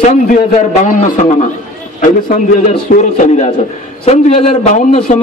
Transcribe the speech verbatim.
सन् दुई हजार बाहन्न सम्ममा अहिले सन् दुई हजार सोह्र चलिरहेछ। सन् दुई हजार बाहन्न सम्म